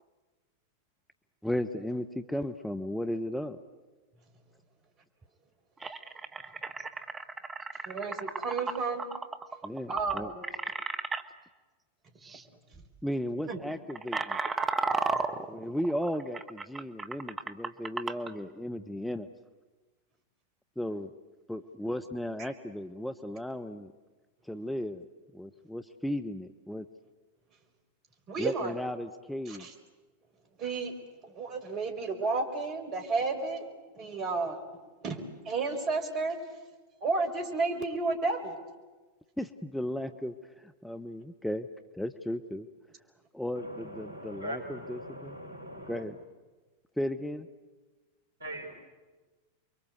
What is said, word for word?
Where's the enmity coming from, and what is it of? Where is it coming from? Yeah. Um, well, meaning, what's activating it? We all got the gene of enmity. Don't say we all get enmity in us. So, but what's now activating? What's allowing it to live? What's what's feeding it? What's we letting are. it out its cage? The maybe the walk-in, the habit, the uh, ancestor, or it just may be you a devil. The lack of, I mean, okay, that's true too. Or the, the, the lack of discipline. Go ahead. Say it again.